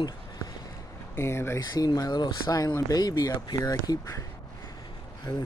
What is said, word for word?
and I seen my little silent baby up here. I keep I've been